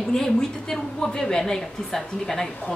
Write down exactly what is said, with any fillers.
Bunye muite ter wo vewe na ikatisa tingi kana